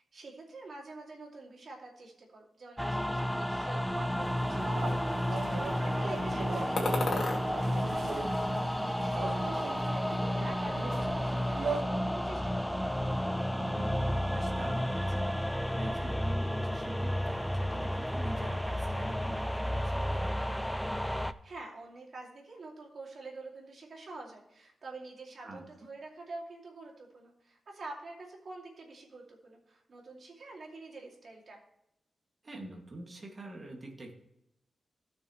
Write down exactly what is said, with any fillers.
সেক্ষেত্রে মাঝে, মাঝে নতুন বিষয় আঁকার চেষ্টা করো। যেমন আশেপাশের দৃশ্য বা কিছু নতুন জিনিস থাকলে সেগুলো এঁকে দেখতে পারো। এতে করে তোমার সৃজনশীলতা কিন্তু ধীরে, ধীরে আঁকার ভবিষ্যতে বাড়বে। চেষ্টা করো। বেশ দারুণ বলেছেন। এই যে যে শিল্পীরা তারা হচ্ছে এগুলো কিন্তু নিজের কাজ থেকে নতুন কোনো জিনিস শিখতে পারে। হ্যাঁ, অন্যের কাছ থেকে নতুন কৌশল এগুলো কিন্তু শেখা সহজ হয়। তবে নিজের স্বাতন্ত্র্য আচ্ছা। ধরে রাখাটাও কিন্তু গুরুত্বপূর্ণ। আচ্ছা, আপনার কাছে কোন দিকটা বেশি গুরুত্বপূর্ণ? নতুন শেখা নাকি নিজের স্টাইলটা? হ্যাঁ, নতুন শেখার দিকটা